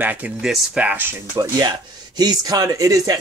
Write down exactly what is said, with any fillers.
back in this fashion. But yeah, he's kind of, it is that